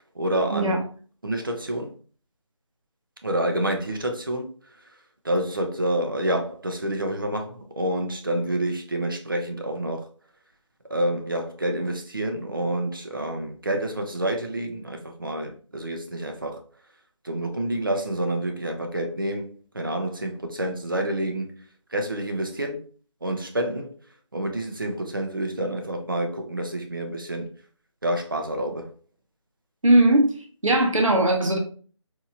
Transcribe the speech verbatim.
oder an Ja. Hundestationen oder allgemein Tierstationen. Da ist es halt, äh ja, das will ich auf jeden Fall machen und dann würde ich dementsprechend auch noch, ähm, ja, Geld investieren und, ähm, Geld erst mal zur Seite legen. Einfach mal also jetzt nicht einfach dumm rumliegen lassen, sondern wirklich einfach Geld nehmen, keine Ahnung, zehn Prozent zur Seite legen. Rest würde ich investieren und spenden und mit diesen zehn Prozent würde ich dann einfach mal gucken, dass ich mir 'n bisschen, ja, Spaß erlaube. Mhm. Ja, genau, also